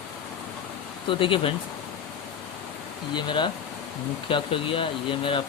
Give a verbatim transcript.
तो देखिए फ्रेंड्स, ये मेरा मुँह क्या हो गया, ये मेरा